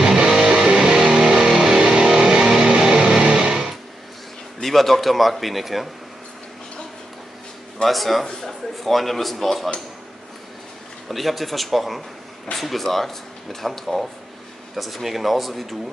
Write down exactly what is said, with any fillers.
Lieber Doktor Marc Benecke, du weißt ja, Freunde müssen Wort halten. Und ich habe dir versprochen und zugesagt, mit Hand drauf, dass ich mir genauso wie du